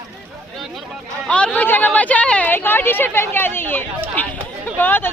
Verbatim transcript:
और कोई जगह बचा है, एक और टी शर्ट पहन के आ जाइए। बहुत